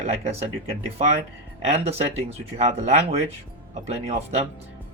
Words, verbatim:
like I said, you can define, and the settings which you have the language, are plenty of them.